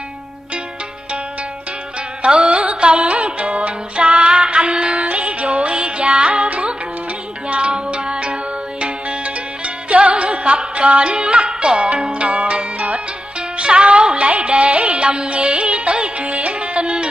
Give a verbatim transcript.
Tử công trường xa anh vội vã bước vào đời, chân khập kênh mắt còn ngờ nghệch, sao lại để lòng nghĩ tới chuyện tình.